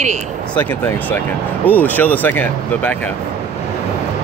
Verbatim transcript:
Second thing, second. Ooh, show the second, the back half.